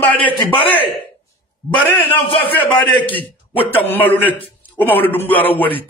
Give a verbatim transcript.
badeki bare bare nan fa fe badeki wata malonet o ma wona dumbu ara wali